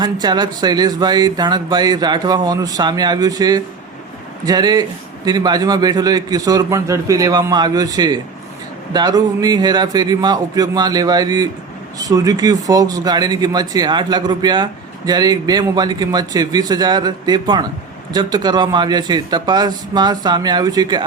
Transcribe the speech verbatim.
વાહન ચાલક શૈલેષભાઈ ધાણકભાઈ રાઠવા હોવાનું સામે આવ્યું છે, જ્યારે તેની બાજુમાં બેઠેલો એક કિશોર પણ ઝડપી લેવામાં આવ્યો છે. દારૂની હેરાફેરીમાં ઉપયોગમાં લેવાયેલી સુઝુકી ફોક્સ ગાડીની કિંમત છે આઠ લાખ રૂપિયા, જ્યારે એક બે મોબાઈલની કિંમત છે વીસ હજાર તે પણ જપ્ત કરવામાં આવ્યા છે. તપાસમાં સામે આવ્યું છે કે